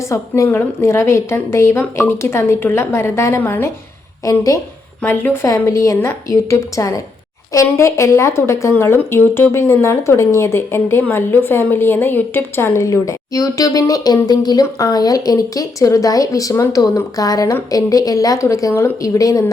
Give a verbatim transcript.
സ്വപ്നങ്ങളും നിറവേറ്റാൻ ദൈവം എനിക്ക് തന്നിട്ടുള്ള വരദാനമാണ് എൻ്റെ മല്ലു ഫാമിലി എന്ന യൂട്യൂബ് ചാനൽ. എൻ്റെ എല്ലാ തുടക്കങ്ങളും യൂട്യൂബിൽ നിന്നാണ് തുടങ്ങിയത്. എൻ്റെ മല്ലു ഫാമിലി എന്ന യൂട്യൂബ് ചാനലിലൂടെ. യൂട്യൂബിന് എന്തെങ്കിലും ആയാൽ എനിക്ക് ചെറുതായി വിഷമം തോന്നും. കാരണം എൻ്റെ എല്ലാ തുടക്കങ്ങളും ഇവിടെ നിന്നാണ്.